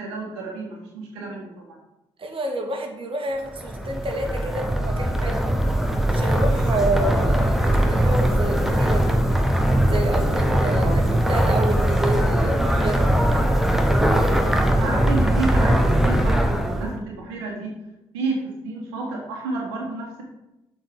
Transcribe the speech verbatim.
ده متدربين، ما فيش مشكلة منه طبعًا. أيوه، لو الواحد بيروح ياخد صورتين تلاتة كده في مكان حلو، مش هيروح يقعد زي زي الأفلام اللي شفتها أو عارفين إن في نزلة البحيرة دي في بيسين شاطئ أحمر برضه نفس